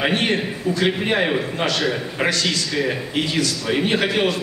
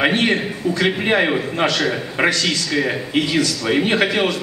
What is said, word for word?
Они укрепляют наше российское единство. И мне хотелось бы